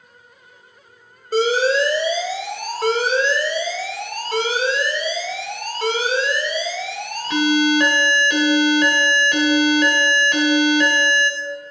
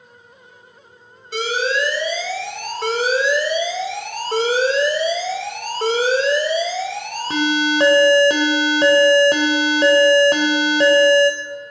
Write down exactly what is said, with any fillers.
(no speech)